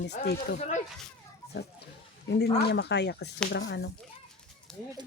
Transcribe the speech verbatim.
dito. So, hindi na niya makaya kasi sobrang ano.